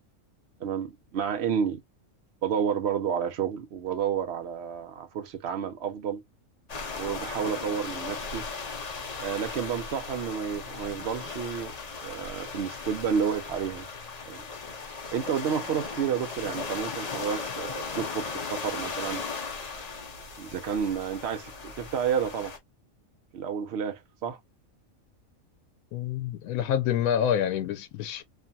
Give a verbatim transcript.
تمام، مع اني بدور برضو على شغل وبدور على على فرصة عمل افضل، وبحاول اطور من نفسي. آه، لكن بنصحه انه ما ي- ما يفضلش آه، في الستيب اللي واقف عليها. انت قدامك فرص كتير يا دكتور، يعني انت ممكن حضرتك تشوف فرصة سفر مثلا، اذا كان انت عايز تفتح عيادة طبعا في الاول وفي الاخر، صح؟ مم، إلى حد ما اه يعني بس بس